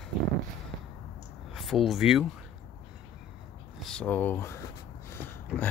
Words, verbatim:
full view. So